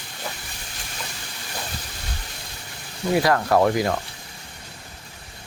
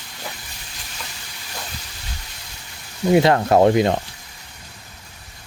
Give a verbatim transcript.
ไม่มีทางเขาเลยพี่น้อง